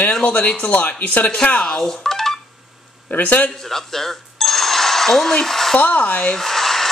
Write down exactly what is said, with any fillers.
An animal that eats a lot. You said a cow. Never said? Is it up there? Only five?